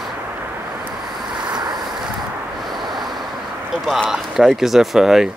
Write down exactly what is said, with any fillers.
Hoppa. Kijk eens even, hey.